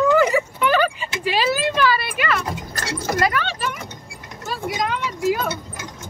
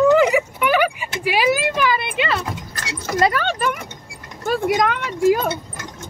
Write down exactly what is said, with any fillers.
झेल नहीं पा रहे क्या? लगा तुम कुछ गिरा मत दियो।